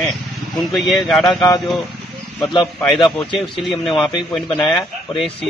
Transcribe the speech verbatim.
हैं उनको ये गाड़ा का जो मतलब फायदा पहुंचे, इसलिए हमने वहाँ पे भी पॉइंट बनाया और एक